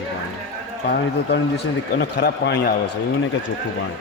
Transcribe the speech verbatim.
પાણી તો ત્રણ દિવસથી અને ખરાબ પાણી આવે છે, એવું નહીં કે ચોખ્ખું પાણી.